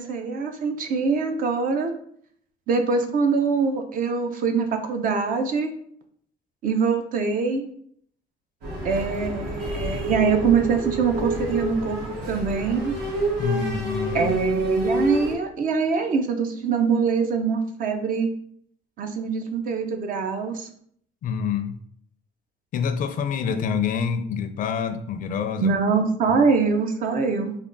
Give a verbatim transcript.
comecei a sentir agora, depois quando eu fui na faculdade e voltei, é, e aí eu comecei a sentir uma coceirinha no corpo também. É, e aí, e aí é isso, eu tô sentindo uma moleza, uma febre acima de trinta e oito graus. Hum. E da tua família, tem alguém gripado, com virose? Não, só eu, só eu.